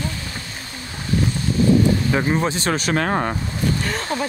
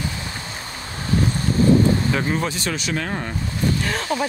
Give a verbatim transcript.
Donc nous voici sur le chemin. On va